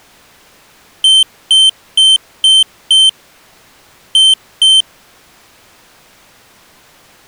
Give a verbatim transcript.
(no speech)